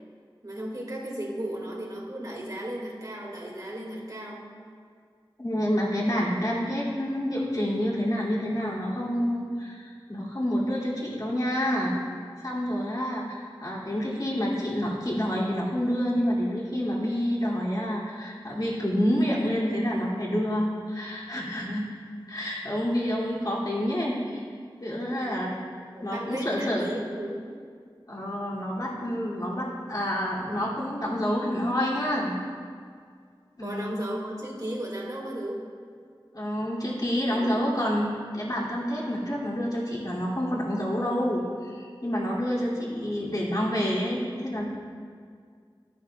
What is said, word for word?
Mà trong khi các cái dịch vụ của nó thì nó cứ đẩy giá lên thật cao, đẩy giá lên thật cao. Ừ, mà cái bản cam kết liệu trình như thế nào như thế nào nó không nó không muốn đưa cho chị đâu nha. Xong rồi á, à, đến cái khi mà chị nó chị đòi thì nó không đưa, nhưng mà đến cái khi mà Bi đòi á, à, Bi cứng miệng lên thế là nó phải đưa. Ông Bi ông ấy khó tính ấy, thế là nó Cam cũng kết sợ là sợ. gì? ờ, nó bắt nó bắt à, nó cũng đóng dấu hẳn hoi nhá. Có đóng Ừ. dấu, có chữ ký của giám đốc các thứ. Ờ, chữ ký đóng dấu, còn cái bản cam kết mà trước nó đưa cho chị là nó không có đóng dấu đâu, nhưng mà nó đưa cho chị để mang về ấy. Thế là